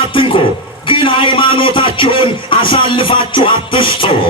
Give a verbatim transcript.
አትንኩ፣ ግን ሃይማኖታችሁን አሳልፋችሁ አትስጡ።